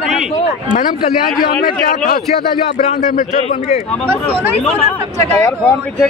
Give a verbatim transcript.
Madam कल्याण जी में क्या खासियत है जो आप ब्रांड एम्बेसडर बन गए? बस सोना ही सोना सब जगह है।